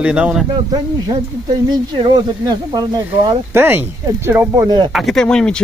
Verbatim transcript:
Ali não, né? Não, tem gente que tem mentiroso aqui nessa Paranaguara. Tem? Ele tirou o boné. Aqui tem muito mentiroso.